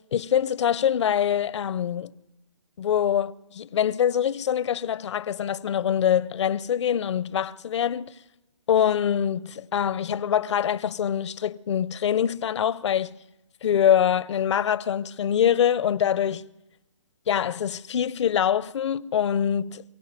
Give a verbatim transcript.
Ich finde es total schön, weil ähm, wo, wenn es so ein richtig sonniger, schöner Tag ist, dann erstmal eine Runde rennen zu gehen und wach zu werden. Und ähm, ich habe aber gerade einfach so einen strikten Trainingsplan auch, weil ich für einen Marathon trainiere und dadurch, ja, es ist viel, viel Laufen und